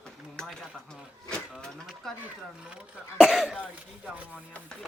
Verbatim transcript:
माझ्या आता हां नमस्कार मित्रांनो, तर आमच्या लाडकी जाऊनवाणी आमची